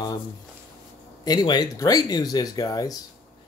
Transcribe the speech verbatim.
Um, anyway, the great news is, guys,